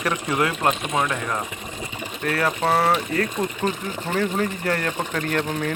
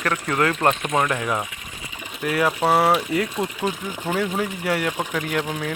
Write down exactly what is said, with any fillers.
ਰੱਖੀ ਉਹਦਾ ਵੀ plus point ਹੈਗਾ। ਅਤੇ ਆਪਾਂ ਇਹ ਕੁਛ ਕੁਛ ਥੋੜ੍ਹੀਆਂ ਥੋੜ੍ਹੀਆਂ ਚੀਜ਼ਾਂ ਜੇ ਆਪਾਂ ਕਰੀਏ ਆਪਾਂ ਮੇਨ